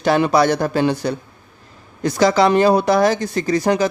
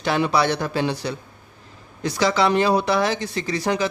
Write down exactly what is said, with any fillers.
Time में पाया जाता है पेनिस सेल। इसका काम यह होता है कि सिक्रीशन का